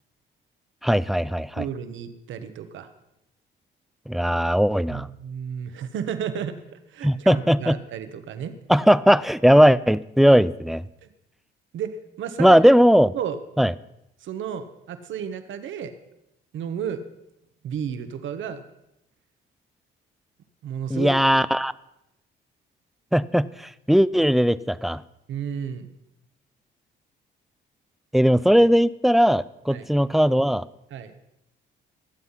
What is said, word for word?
はいはいはいはい。プールに行ったりとか、いやー、多いな。うん。キャンプがあったりとかね。やばい、強いですね。で、まあ、さまあでらに言うも、と、はい。その暑い中で飲むビールとかがものすいごく、やー、ビール出てきたか。うん、え、でもそれで言ったら、こはい、っちのカードは、はい。